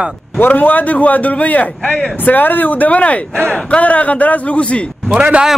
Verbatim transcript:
war muwaadinku waa dulman yahay sagaaradii uu dabanay qadar qandaraas lagu sii